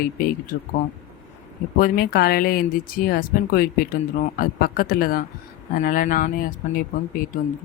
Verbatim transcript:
போய்கிட்டு இருக்கோம். எப்போதுமே காலையில் எழுந்திரிச்சி ஹஸ்பண்ட் கோயில் போய்ட்டு வந்துடும். அது பக்கத்தில் தான், அதனால் நானும் என் ஹஸ்பண்ட் எப்போதும் போய்ட்டு வந்துடுவோம்.